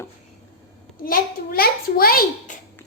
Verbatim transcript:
Let, let's wait.